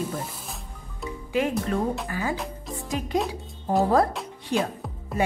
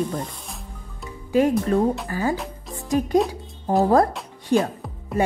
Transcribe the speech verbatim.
paper. Take glue and stick it over here.